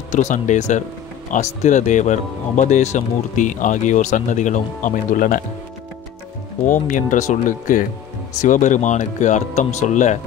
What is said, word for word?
சத்ருசண்டேசர், அஸ்திரதேவர், உபதேசமூர்த்தி ஆகியோர் சன்னதிகளும் அமைந்துள்ளன. ஓம் என்ற சொல்லுக்கு சிவபெருமானுக்கு அர்த்தம் சொல்ல